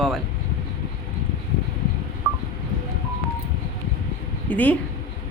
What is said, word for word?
పోవాలి. ఇది